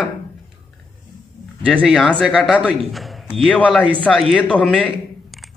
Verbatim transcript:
जैसे यहां से काटा तो ये वाला हिस्सा, ये तो हमें